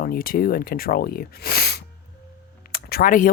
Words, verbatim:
on you too and control you. Try to heal